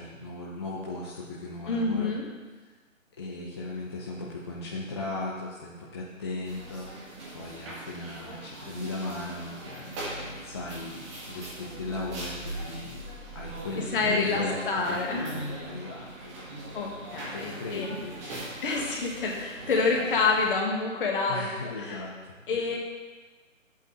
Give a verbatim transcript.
cioè il nuovo, il nuovo posto più che il nuovo lavoro. Mhm. E chiaramente sei un po' più concentrato, stai un po' più attento, poi appena ci prendi la mano, eh, sai gestirti il lavoro e quindi hai quel Ti sai tempo. rilassare. Esatto. Ok, bene. Eh sì, te, te lo ricavi da un buco e l'altro. Esatto. E